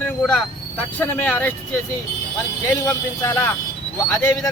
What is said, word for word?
కూడా తక్షణమే అరెస్ట్ చేసి వారికి జైలు పంపించాలా. అదేవిధంగా